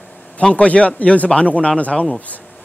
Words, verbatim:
방컷이 연습 안 하고 나는 사람은 없어.